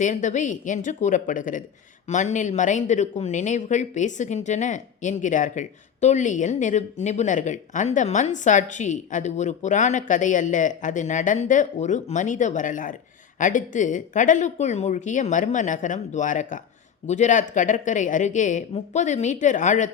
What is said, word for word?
சேர்ந்தவை என்று கூறப்படுகிறது. மண்ணில் மறைந்திருக்கும் நினைவுகள் பேசுகின்றன என்கிறார்கள் தொல்லியல் நிரு நிபுணர்கள். அந்த மண் சாட்சி அது ஒரு புராண கதை அல்ல, அது நடந்த ஒரு மனித வரலாறு. அடுத்து கடலுக்குள் மூழ்கிய மர்ம நகரம் துவாரகா. குஜராத் கடற்கரை அருகே முப்பது மீட்டர் ஆழத்தில்